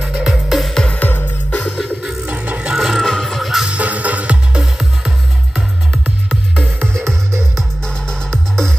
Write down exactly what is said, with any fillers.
(no speech)